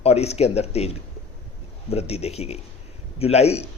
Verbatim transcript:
और इसके अंदर तेज वृद्धि देखी गई। जुलाई